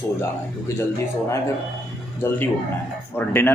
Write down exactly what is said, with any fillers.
सो जाना है क्योंकि जल्दी सोना है, फिर जल्दी उठना है। और डिनर